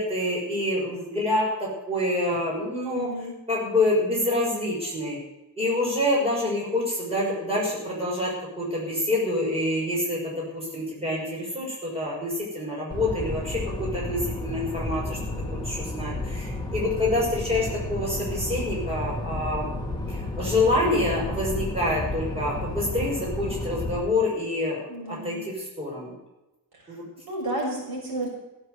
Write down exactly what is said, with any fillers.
и взгляд такой, э, ну, как бы безразличный. И уже даже не хочется даль дальше продолжать какую-то беседу. И если это, допустим, тебя интересует что-то относительно работы или вообще какой-то относительно информации, что ты хочешь узнать. И вот когда встречаешь такого собеседника, а, желание возникает только побыстрее закончить разговор и отойти в сторону. Вот. Ну да, действительно.